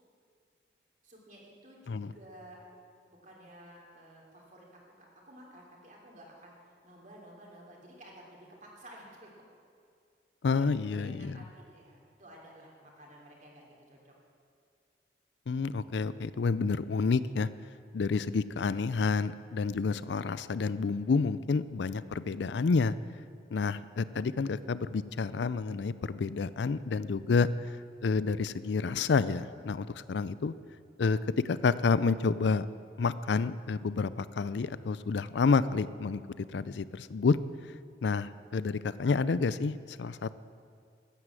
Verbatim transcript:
Supnya itu Mhm. juga bukannya, eee, favorit aku, Kak. Aku makan, tapi aku nggak akan nambah nambah nambah, jadi kayak agak jadi kepaksa gitu loh. Oh, iya Iya, iya. tapi ya itu adalah makanan mereka yang nggak gitu cocok. Mmm, oke oke, itu bener-bener unik ya, dari segi keanehan dan juga soal rasa dan bumbu mungkin banyak perbedaannya. Nah, eee, tadi kan Kakak berbicara mengenai perbedaan dan juga, eee, dari segi rasa ya. Nah, untuk sekarang itu, eee, ketika Kakak mencoba makan, eee, beberapa kali atau sudah lama kali mengikuti tradisi tersebut, nah, eee, dari Kakaknya ada nggak sih salah sat